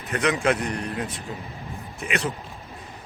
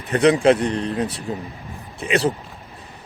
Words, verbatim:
대전까지는 지금 계속